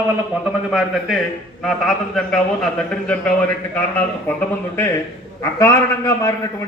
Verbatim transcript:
వల్ల కొంతమంది మారిందంటే నా తాతను చంపావో నా తండ్రిని చంపావో అనే కారణాలతో కొంతమంది ఉంటే అకారణంగా మారినటువంటి